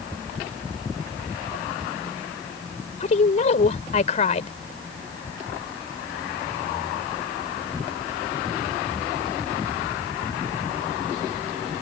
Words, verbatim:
How do you know? I cried.